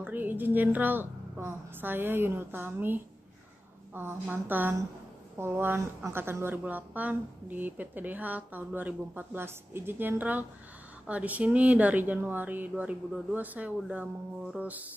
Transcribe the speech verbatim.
Polri izin Jenderal, uh, saya Yuni Utami, uh, mantan Polwan Angkatan dua ribu delapan di P T D H tahun dua ribu empat belas. Izin Jenderal, uh, di sini dari Januari dua ribu dua puluh dua saya udah mengurus